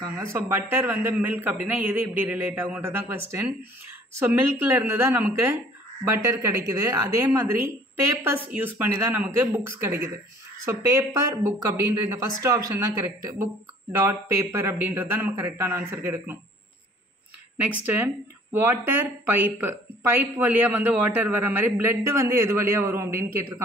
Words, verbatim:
So butter வந்து milk அப்படின்னா எது எப்படி ரிலேட் ஆகுன்றது தான் கொஸ்டின். ஸோ மில்கில் இருந்து தான் நமக்கு பட்டர் கிடைக்குது. அதே மாதிரி பேப்பர்ஸ் யூஸ் பண்ணி தான் நமக்கு புக்ஸ் கிடைக்குது. ஸோ பேப்பர் புக் அப்படின்ற இந்த ஃபஸ்ட் ஆப்ஷன் தான் கரெக்டு. புக் டாட் பேப்பர் அப்படின்றது தான் நம்ம கரெக்டான ஆன்சருக்கு எடுக்கணும். நெக்ஸ்ட்டு வாட்டர் பைப்பு, பைப் வழியாக வந்து வாட்டர் வர மாதிரி பிளட்டு வந்து எது வழியாக வரும் அப்படின்னு கேட்டிருக்காங்க.